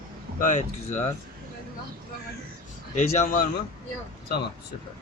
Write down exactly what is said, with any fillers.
Gayet güzel. Heyecan var mı? Yok. Tamam, süper.